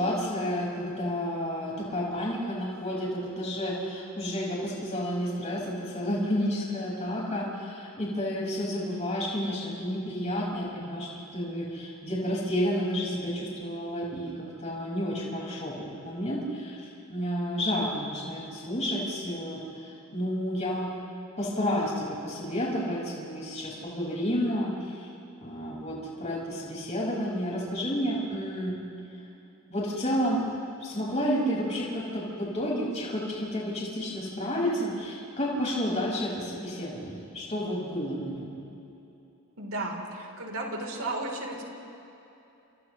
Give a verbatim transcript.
Ситуация, когда такая паника находит, это даже уже, я бы сказала, не стресс, это целая паническая атака, и ты все забываешь, конечно, это неприятно, я понимаю, что ты где-то растерянно даже себя чувствовала и как-то не очень хорошо в этот момент. Э, Жаль, конечно, это слышать. Э, Ну, я постараюсь тебе посоветовать, мы сейчас поговорим а, вот про это собеседование. Расскажи мне, м, вот в целом, смогла ли ты вообще как-то в итоге ч- хоть- хотя бы частично справиться? Как пошло дальше это собеседование? Что вот было на нем? Да, когда подошла очередь